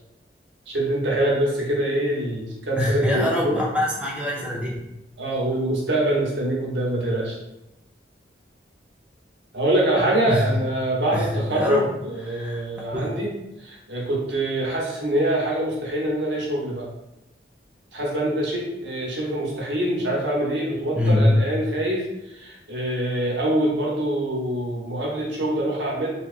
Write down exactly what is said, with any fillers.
شد انت حيلك بس كده، ايه الكام سنة يا الجايين رب دول. عمال اسمع كده اكثر دي. اه، والمستقبل مستنيك قدام، ما تقلقش. اقول لك على حاجة، انا بعد يا التخرج رب. آه، عندي آه، كنت حاسس ان هي حاجة مستحيلة ان انا الاقي شغل بقى. حاسس بقى ان ده شيء آه، شبه مستحيل، مش عارف اعمل ايه، متوتر امم قلقان خايف. آه، اول برضو مقابلة شغل اروح اعملها